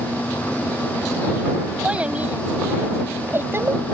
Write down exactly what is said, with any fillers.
Hola, mira, estamos